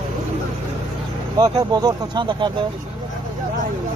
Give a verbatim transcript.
باکر بزرگ کن چند کرده؟